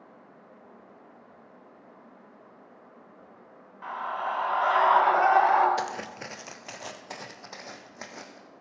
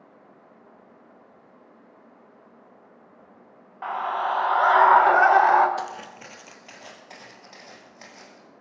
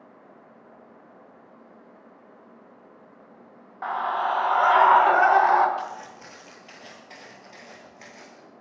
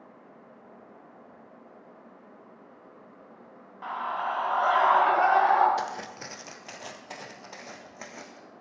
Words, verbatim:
(no speech)